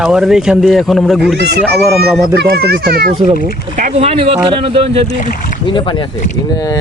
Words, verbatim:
আবার এইখান দিয়ে এখন আমরা ঘুরতেছি, আবার আমরা আমাদের গন্তব্যস্থানে পৌঁছে যাবো।